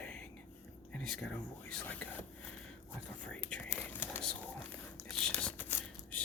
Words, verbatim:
And he's got a voice like a like a freight train whistle. It's just